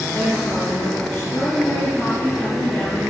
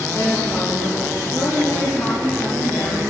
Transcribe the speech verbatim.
Sehr spannend. Du hast natürlich Martin kennengelernt.